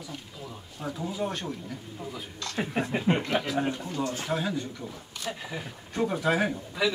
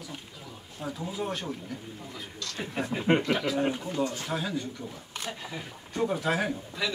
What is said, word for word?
友沢商品ね。今度は大変でしょ今日から。今日から大変よ。